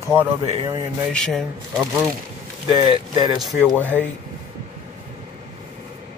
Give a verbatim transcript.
part of the Aryan Nation, a group that that is filled with hate.